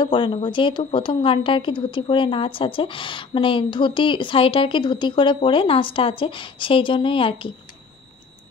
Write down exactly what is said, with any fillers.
পরে নেব। যেহেতু প্রথম গানটা আর কি ধুতি পরে নাচ আছে, মানে ধুতি সাইড আর কি ধুতি করে পরে নাচটা আছে, সেই জন্যই আর কি।